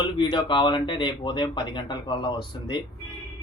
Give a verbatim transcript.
Video కావాలంటే రేపు ఉదయం పది గంటల కల్లా వస్తుంది.